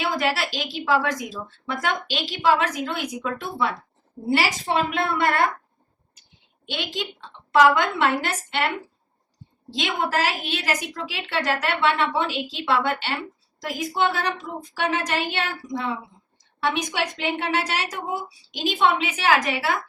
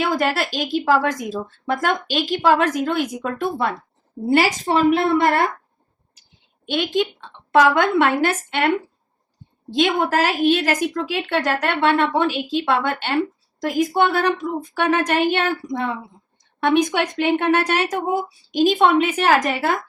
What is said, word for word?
ये हो जाएगा a की पावर जीरो, मतलब a की power zero is equal to one. Next formula हमारा a की पावर माइनस m, ये होता है, ये रेसिप्रोकेट कर जाता है वन अपॉन a की पावर m। तो इसको अगर हम प्रूफ करना चाहेंगे, हम इसको एक्सप्लेन करना चाहें तो वो इन्हीं फॉर्मूले से आ जाएगा